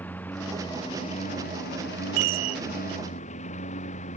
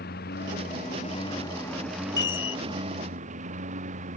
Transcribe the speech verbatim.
(no speech)